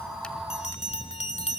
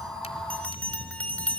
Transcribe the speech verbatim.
(no speech)